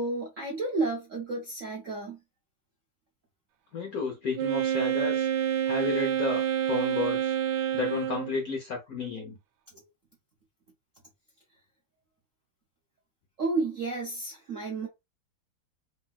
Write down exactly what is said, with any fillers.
Oh, I do love a good saga. Me too. Speaking of sagas, have you read The Found Gods? That one completely sucked me in. Oh, yes, my mom